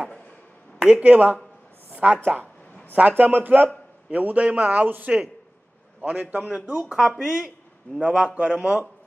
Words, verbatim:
એ કેવા? સાચા. સાચા મતલબ એ ઉદયમાં આવશે અને તમને દુઃખ આપી નવા કર્મ